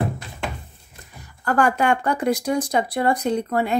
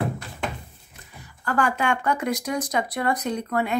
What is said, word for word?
अब आता है आपका crystal structure of silicon and